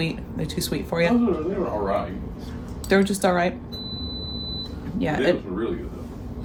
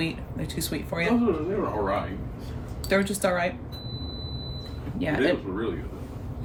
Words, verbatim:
They're too sweet for you? Oh, they were all right. They were just all right? Yeah. It, it was really good.